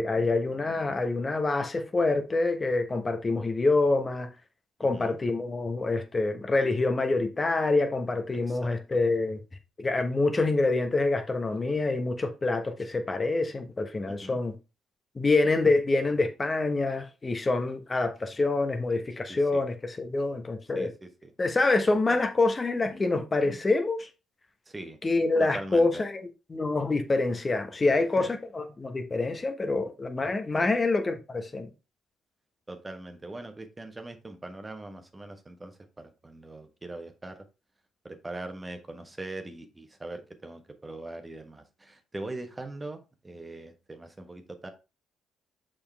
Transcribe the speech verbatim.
Ahí hay una, hay una base fuerte que compartimos idiomas, compartimos este, religión mayoritaria, compartimos Exacto. este, ga- muchos ingredientes de gastronomía y muchos platos que se parecen, porque al final son, vienen de, vienen de España y son adaptaciones, Sí, sí, modificaciones, qué sé yo. sí, Entonces, sí, sí. te sabes, son más las cosas en las que nos parecemos Sí, que las totalmente. cosas en nos diferenciamos. Sí, hay cosas que nos nos diferencian, pero la más más es en lo que nos parecemos. Totalmente. Bueno, Cristian, ya me diste un panorama más o menos entonces para cuando quiera viajar, prepararme, conocer y, y saber qué tengo que probar y demás. Te voy dejando, eh, te me hace un poquito tarde.